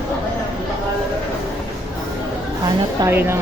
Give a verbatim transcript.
Hanap tayo ng